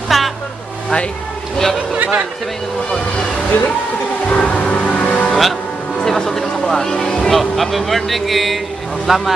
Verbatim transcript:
Tak. Ay. Pan, siapa yang ikut telepon? Juli? Hah? Saya pas waktu di sekolah. Oh, happy birthday, Ki. Oh, selamat.